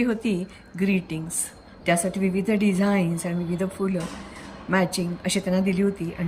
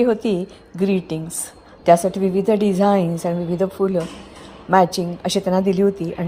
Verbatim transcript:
होती ग्रीटिंग्स, त्यासाठी विविध डिझाईन्स आणि विविध फुलं मॅचिंग अशी त्यांना दिली होती. आणि